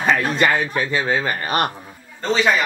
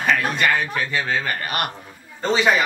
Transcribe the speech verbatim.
一家人甜甜美美啊。那问一下杨